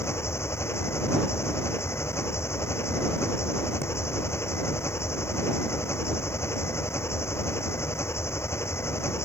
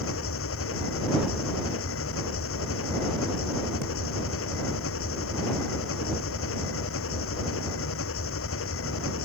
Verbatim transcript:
(no speech)